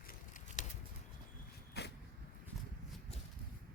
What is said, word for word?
(no speech)